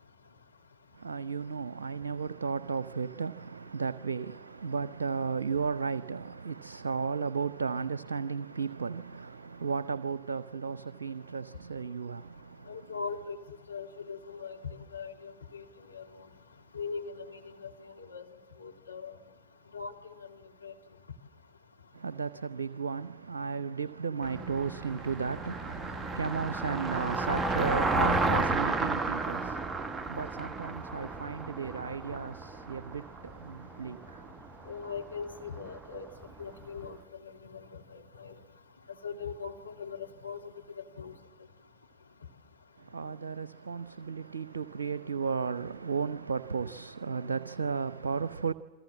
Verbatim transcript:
Uh, you know, I never thought of it that way, but uh, you are right. It's all about uh, understanding people. What about uh, philosophy interests uh, you have? I'm drawn to existentialism. I think the idea of creating your own meaning in a meaningless universe is both uh, daunting and liberating. Uh, that's a big one. I've dipped my toes into that. Cameras and uh, science fiction, but sometimes I find their ideas a bit bleak. Uh, I can see that uh, it's definitely not for everyone, but I find a certain comfort and a responsibility that comes with it. Uh, the responsibility to create your own purpose. Uh, that's a powerful